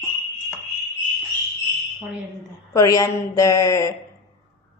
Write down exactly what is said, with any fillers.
Coriander. Coriander.